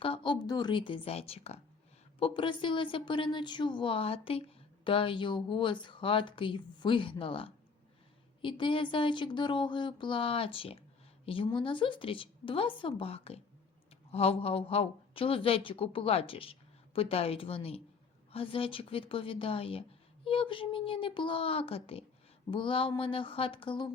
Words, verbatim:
ласка, обдурити зайчика. Попросилася переночувати, та його з хатки й вигнала. Іде зайчик дорогою, плаче. Йому назустріч два собаки. «Гав-гав-гав, чого, зайчику, плачеш?» – питають вони. А зайчик відповідає: «Як же мені не плакати? Була у мене хатка